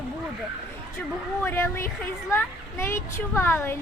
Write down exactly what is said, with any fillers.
буде, щоб горя, лиха й зла не відчували